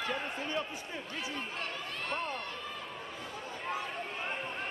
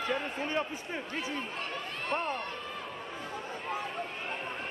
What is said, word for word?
Yarı solu yapıştı. Hiç uyumu. Bam.